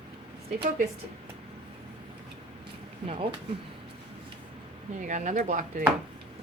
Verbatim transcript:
Stay focused. No. You got another block to do.